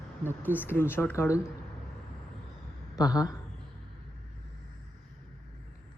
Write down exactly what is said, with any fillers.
नक्की स्क्रीनशॉट काढून पहा.